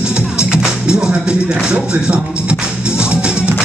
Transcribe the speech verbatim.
You're gonna have to hit that note this song.